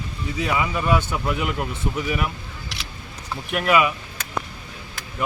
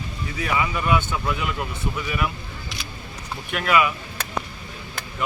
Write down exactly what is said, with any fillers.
ఇది ఆంధ్ర రాష్ట్ర ప్రజలకు ఒక శుభదినం. ముఖ్యంగా